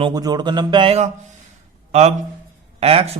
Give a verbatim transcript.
को जोड़कर नब्बे आएगा। अब x